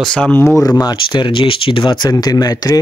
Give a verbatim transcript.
Sam mur ma czterdzieści dwa centymetry.